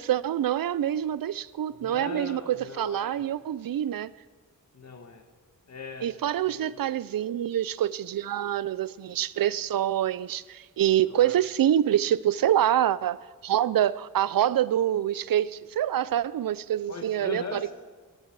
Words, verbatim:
não é a mesma da escuta, não é a mesma Não, coisa não falar é. e ouvir, né? Não é. E É, fora os detalhezinhos cotidianos, assim, expressões e coisas simples, tipo, sei lá, roda, a roda do skate, sei lá, sabe? Umas coisas assim pois, aleatórias. aham.